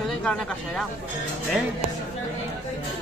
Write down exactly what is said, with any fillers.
Carne casera. ¿Eh?